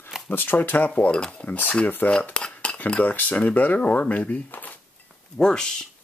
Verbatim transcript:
Let's try tap water and see if that conducts any better or maybe worse.